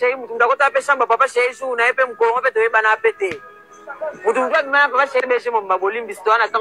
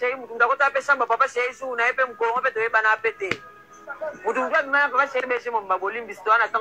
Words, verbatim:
sei mutunda ko tape samba papa sei su na epe mkolongo pe to eba na pete mutunda mina papa sei bese mo mabolimbi sto ana